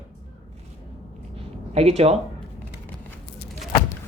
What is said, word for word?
알겠죠?